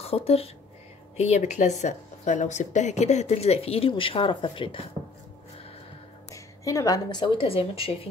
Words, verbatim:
خاطر هي بتلزق، فلو سبتها كده هتلزق في ايدي ومش هعرف افردها. هنا بعد ما سويتها زي ما انتم شايفين